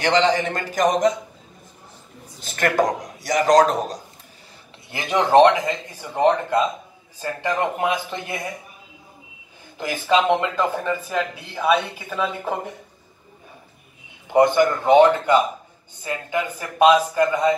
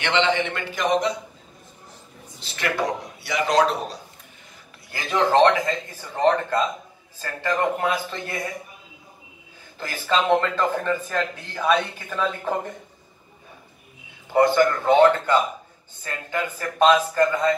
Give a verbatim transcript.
ये वाला एलिमेंट क्या होगा? स्ट्रिप होगा या रॉड होगा। ये जो रॉड है, इस रॉड का सेंटर ऑफ मास तो ये है, तो इसका moment of inertia D I कितना लिखोगे? फॉर रॉड का सेंटर से पास कर रहा है